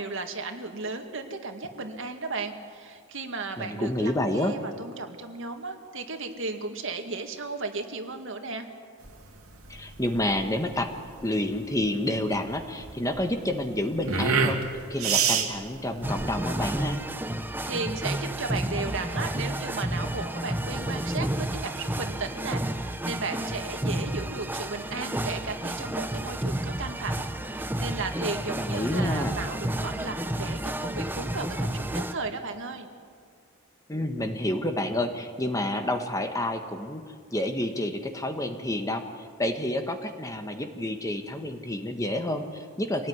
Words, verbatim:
đều là sẽ ảnh hưởng lớn đến cái cảm giác bình an đó bạn. Khi mà Mình bạn cũng được nghĩ lắng vậy á. nghe và tôn trọng trong nhóm á, thì cái việc thiền cũng sẽ dễ sâu và dễ chịu hơn nữa nè. Nhưng mà nếu mà tập luyện thiền đều đặn á, thì nó có giúp cho mình giữ bình an hơn khi mà gặp căng thẳng trong cộng đồng không bạn ha? Thiền sẽ giúp cho bạn đều đặn á, nếu như mà não bộ của bạn quen quan sát với cái cảm xúc bình tĩnh nè, nên bạn sẽ dễ giữ được sự bình an kể cả khi trong một cái môi trường có căng thẳng. Nên là thiền giống Đồng như ý là nha. tạo được gọi là để cho bị cuốn vào cái cảm xúc nhất thời đó bạn ơi. Ừm, mình hiểu rồi bạn ơi, nhưng mà đâu phải ai cũng dễ duy trì được cái thói quen thiền đâu. Vậy thì á, có cách nào mà giúp duy trì thói quen thiền nó dễ hơn, nhất là khi